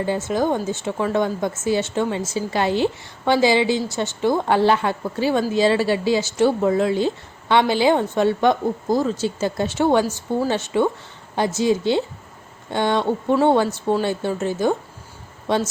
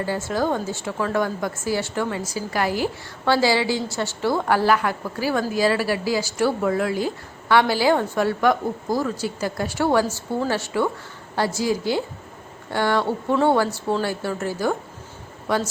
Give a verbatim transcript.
ಎಸಳು, ಒಂದಿಷ್ಟು ಕೊಂಡು ಒಂದು ಬಗ್ಸಿಯಷ್ಟು ಮೆಣಸಿನ್ಕಾಯಿ, ಒಂದು ಎರಡು ಇಂಚಷ್ಟು ಅಲ್ಲ ಹಾಕ್ಬೇಕ್ರಿ, ಒಂದು ಎರಡು ಗಡ್ಡಿಯಷ್ಟು ಬೆಳ್ಳುಳ್ಳಿ, ಆಮೇಲೆ ಒಂದು ಸ್ವಲ್ಪ ಉಪ್ಪು ರುಚಿಗೆ ತಕ್ಕಷ್ಟು, ಒಂದು ಸ್ಪೂನಷ್ಟು ಜೀರಿಗೆ, ಉಪ್ಪು ಒಂದು ಸ್ಪೂನ್ ಐತೆ ನೋಡ್ರಿ ಇದು, ಒಂದು